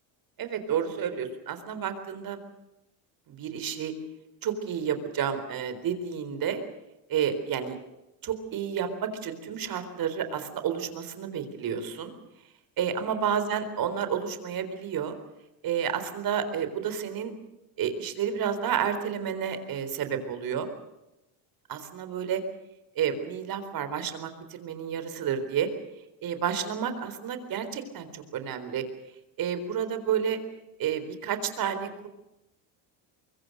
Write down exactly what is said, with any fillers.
Evet, doğru söylüyorsun. Aslında baktığında bir işi çok iyi yapacağım, eee, dediğinde, eee, yani, çok iyi yapmak için tüm şartları aslında oluşmasını bekliyorsun. Eee, ama bazen onlar oluşmayabiliyor. Eee, aslında, eee, bu da senin, eee, işleri biraz daha ertelemene, eee, sebep oluyor. Aslında, böyle, eee, bir laf var, "Başlamak bitirmenin yarısıdır." diye. Eee, başlamak aslında gerçekten çok önemli. Eee, burada, böyle, eee, birkaç tane